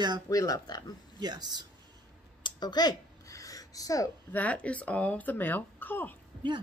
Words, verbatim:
Yeah. We love them. Yes. Okay. So that is all the male call. Yeah.